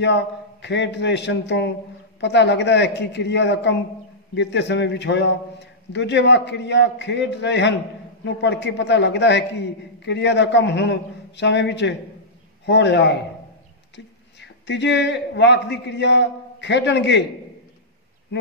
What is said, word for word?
ਜਾਂ ਖੇਡ ਦਰਸ਼ਨ ਤੋਂ ਪਤਾ ਲੱਗਦਾ ਹੈ ਕਿ ਕਿਰਿਆ ਦਾ ਕੰਮ ਬੀਤੇ ਸਮੇਂ ਵਿੱਚ ਹੋਇਆ। ਦੂਜੇ ਵਾਕ ਕਿਰਿਆ ਖੇਡ ਰਹੇ ਹਨ ਨੂੰ ਪੜ੍ਹ ਕੇ ਪਤਾ ਲੱਗਦਾ ਹੈ ਕਿ ਕਿਰਿਆ ਦਾ ਕੰਮ ਹੁਣ ਸਮੇਂ ਵਿੱਚ ਹੋ ਰਿਹਾ ਹੈ। ਠੀਕ। ਤੀਜੇ ਵਾਕ ਦੀ ਕਿਰਿਆ ਖੇਡਣਗੇ